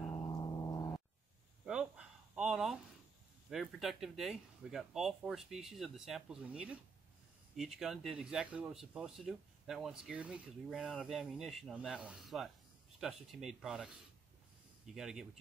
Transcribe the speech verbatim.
Well, all in all, very productive day. We got all four species of the samples we needed. Each gun did exactly what it was supposed to do. That one scared me because we ran out of ammunition on that one. But specialty made products, you got to get what you